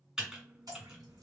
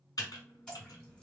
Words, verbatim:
(no speech)